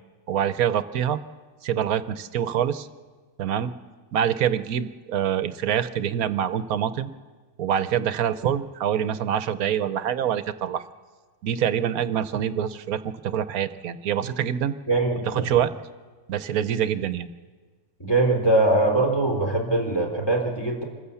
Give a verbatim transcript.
وبعد كده تغطيها تسيبها لغايه ما تستوي خالص. تمام. بعد كده بتجيب آه الفراخ تدهنها بمعجون طماطم، وبعد كده تدخلها الفرن حوالي مثلا عشر دقايق ولا حاجه، وبعد كده تطلعها. دي تقريبا اجمل صينيه بطاطس فراخ ممكن تاكلها في حياتك يعني. هي بسيطه جدا ما جامد. بتاخدش وقت، بس لذيذه جدا يعني. جامد ده. انا برضو بحب ال... بحب الاكل دي جدا.